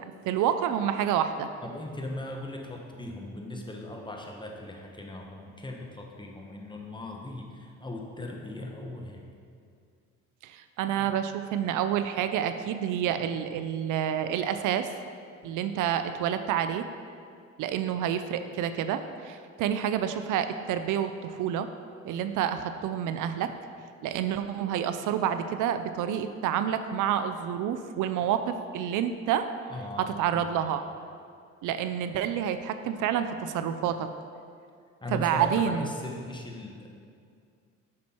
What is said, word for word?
في الواقع هم حاجة واحدة. طَب أنتِ لمّا أقول لِك رتّبيهم بالنسبة للأربع شغلات اللي حكيناهم، كيف بترتبيهم؟ إنه الماضي أو التربية أو هيك؟ أنا باشوف إن أول حاجة أكيد هي ال ال الأساس اللي أنت اتولدت عليه، لإنه هيفرق كده، كده. تاني حاجة باشوفها التربية والطفولة اللي أنت أخدتهم من أهلك، لإنهم هيأثّروا بعد كده بطريقة تعاملك مع الظروف والمواقف اللي أنت آه. هتتعرّض لها، لإن ده اللي هيتحكّم فعلًا في تصرُّفاتك. أنا بصراحة فبعدين باحس الإشي ال